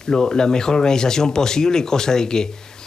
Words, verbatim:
lo, la mejor organización posible, cosa de que